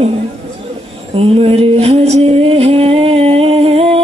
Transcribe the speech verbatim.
उम्र हजे है